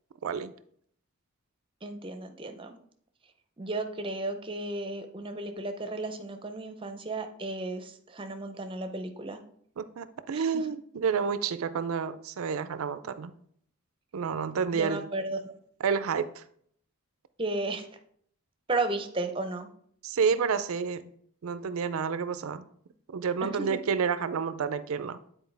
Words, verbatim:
¿vale? Entiendo, entiendo. Yo creo que una película que relaciono con mi infancia es Hannah Montana, la película. Yo era muy chica cuando se veía Hannah Montana. No, no entendía Yo me el, acuerdo el hype. que, pero viste o no. Sí, pero sí, no entendía nada de lo que pasaba. Yo no entendía quién era Hannah Montana y quién no.